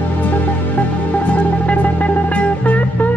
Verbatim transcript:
(no speech)